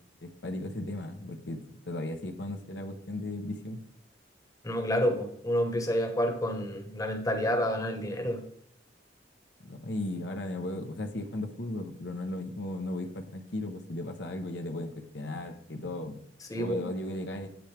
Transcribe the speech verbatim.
simpático ese tema, porque todavía sigues jugando hacia la cuestión de vicio. No, claro, pues, uno empieza a jugar con la mentalidad para ganar el dinero. No, y ahora ya puedo, o sea, sigues jugando fútbol, pero no es lo mismo, no voy a jugar tranquilo, pues si te pasa algo ya te pueden cuestionar, que todo, sí, todo pues, el odio que le cae.